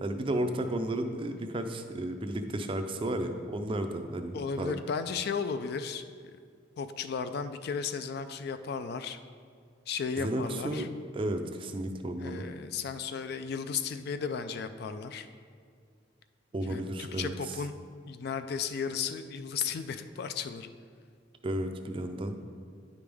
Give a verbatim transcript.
Hani bir de ortak onların e, birkaç e, birlikte şarkısı var ya, onlardan hani Olabilir. falan. Bence şey olabilir. Popçulardan bir kere Sezen Aksu yaparlar. Şey Sezen yaparlar. Aksu evet, kesinlikle olmalı. Ee, sen söyle, Yıldız Tilbe'yi de bence yaparlar. Yani Olabilir, Türkçe evet. pop'un neredeyse yarısı Yıldız Tilbe'nin parçaları. Evet, bir yandan.